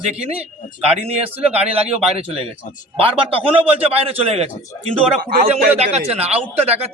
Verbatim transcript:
দেখিনি, গাড়ি নিয়ে এসেছিল, গাড়ি লাগিয়ে বাইরে চলে গেছে। বারবার তখনও বলছে বাইরে চলে গেছে, কিন্তু ওরা ফুটেজের মধ্যে দেখাচ্ছে না, আউটটা দেখাচ্ছে।